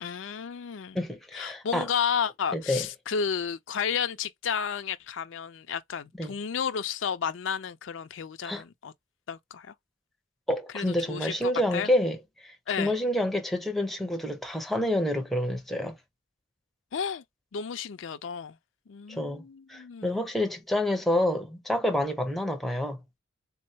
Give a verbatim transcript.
음, 아, 뭔가 네네. 그 관련 직장에 가면 약간 네. 동료로서 만나는 그런 배우자는 어떨까요? 어, 그래도 근데 정말 좋으실 것 신기한 같아요? 게, 정말 네. 신기한 게 제 주변 친구들은 다 사내 연애로 결혼했어요. 헉, 너무 신기하다. 저, 그래서 음, 확실히 직장에서 짝을 많이 만나나 봐요.